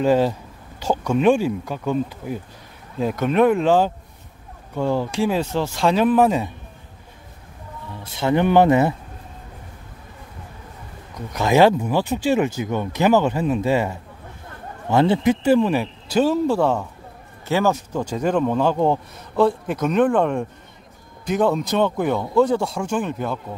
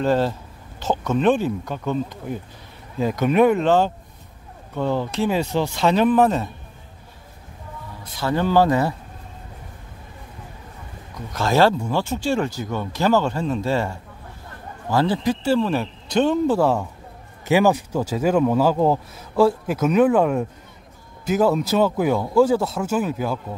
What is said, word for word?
원래 토, 금요일입니까? 금, 토일. 예, 금요일 날, 그, 김해에서 사 년 만에, 어, 사 년 만에, 그, 가야 문화축제를 지금 개막을 했는데, 완전 비 때문에 전부 다 개막식도 제대로 못하고, 어, 금요일 날 비가 엄청 왔고요. 어제도 하루 종일 비 왔고.